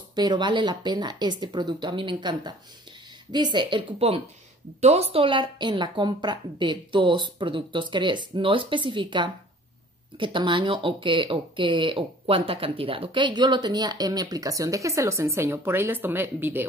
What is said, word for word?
pero vale la pena este producto. A mí me encanta. Dice el cupón dos dólares en la compra de dos productos que es. No especifica qué tamaño o qué o qué o cuánta cantidad, ¿ok? Yo lo tenía en mi aplicación. Déjense los enseño. Por ahí les tomé video.